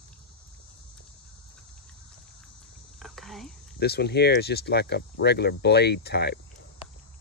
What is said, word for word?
Okay. This one here is just like a regular blade type.